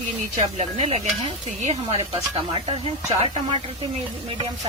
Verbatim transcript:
ये नीचे अब लगने लगे हैं। तो ये हमारे पास टमाटर हैं, चार टमाटर के मीडियम